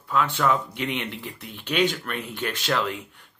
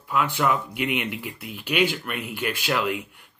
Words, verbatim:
pawn shop getting in to get the engagement ring he gave Shelly